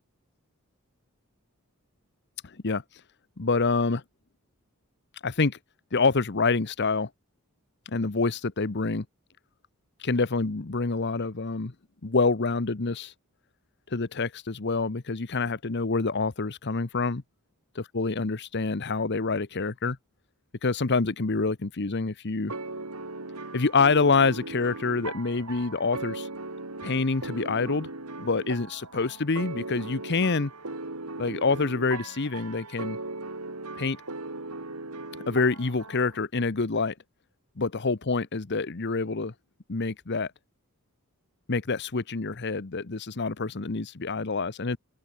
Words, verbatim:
Yeah, but, um I think the author's writing style and the voice that they bring can definitely bring a lot of, um, well-roundedness to the text as well, because you kinda have to know where the author is coming from to fully understand how they write a character, because sometimes it can be really confusing if you if you idolize a character that maybe the author's painting to be idled, but isn't supposed to be, because you can like, authors are very deceiving, they can paint a very evil character in a good light, but the whole point is that you're able to make that make that switch in your head that this is not a person that needs to be idolized, and it